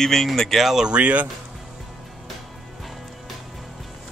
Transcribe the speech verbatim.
Leaving the Galleria.